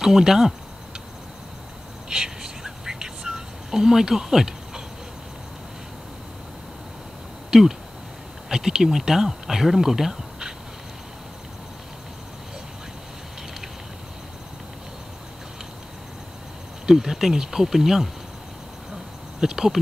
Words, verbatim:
going down? Oh my god. Dude, I think he went down. I heard him go down. Dude, that thing is Pope and Young. That's Pope and